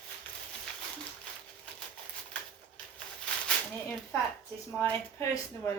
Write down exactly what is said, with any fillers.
And it in fact is my personal